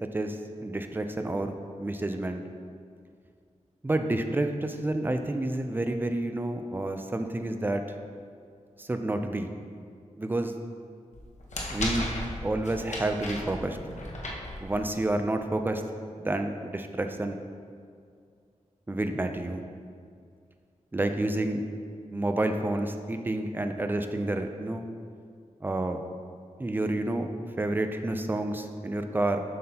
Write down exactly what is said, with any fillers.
such as distraction or misjudgment. But distraction, I think, is a very, very, you know, uh, something is that should not be, because we always have to be focused. Once you are not focused, then distraction will matter you, like using mobile phones, eating and adjusting the, you know uh, your, you know favorite, you know songs in your car,